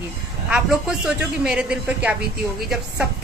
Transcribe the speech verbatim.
आप लोग खुद सोचो कि मेरे दिल पे क्या बीती होगी जब सब